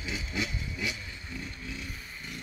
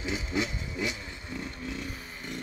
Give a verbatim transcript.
(no speech)